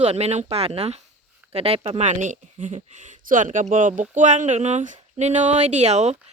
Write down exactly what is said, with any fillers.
ส่วนแม่น้องป่านเนาะก็ได้ประมาณนี้ส่วนกับบกกว้างเด็กเนาะน้อยๆเดียว